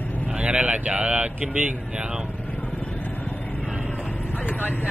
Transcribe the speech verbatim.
À, cái đây là chợ Kim Biên, dạ không?